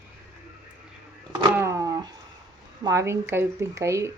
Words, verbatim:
ಮಾವಿನಕಾಯಿ ಉಪ್ಪಿನಕಾಯಿ